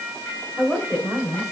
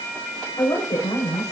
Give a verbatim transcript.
I would if it was.